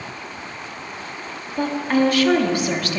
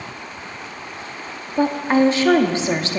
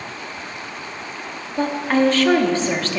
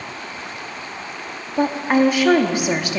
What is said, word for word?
But I assure you, Sir